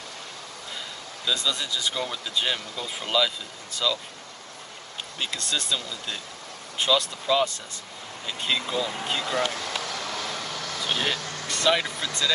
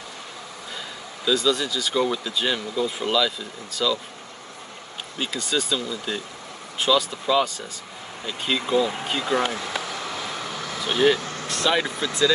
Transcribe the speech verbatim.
This doesn't just go with the gym, it goes for life itself. Be consistent with it, trust the process, and keep going, keep grinding. So yeah, excited for today.